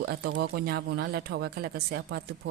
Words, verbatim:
at the walk on Yabuna, let her work like a sea part to